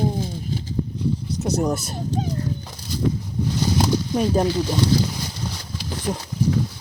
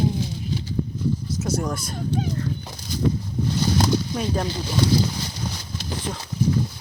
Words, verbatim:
Ой, сказилася. Ми йдемо туди. Все.